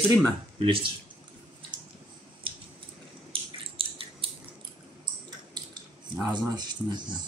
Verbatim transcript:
Birleştireyim mi? Birleştir. Ağzına şiştim ya.